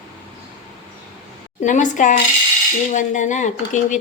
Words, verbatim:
नमस्कार, मी वंदना cooking with